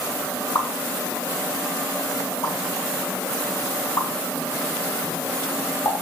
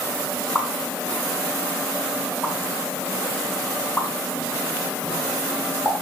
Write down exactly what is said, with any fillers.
(no speech)